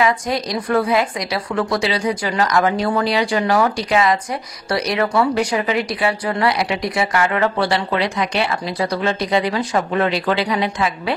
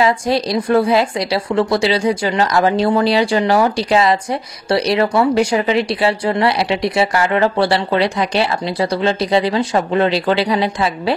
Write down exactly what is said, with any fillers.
আছে ইনফ্লুভ্যাক্স, এটা ফ্লু প্রতিরোধের জন্য, আবার নিউমোনিয়ার জন্য টিকা আছে। তো এরকম বেসরকারি টিকার জন্য একটা টিকা কার্ড ওরা প্রদান করে থাকে। আপনি যতগুলো টিকা দিবেন সবগুলো রেকর্ড এখানে থাকবে।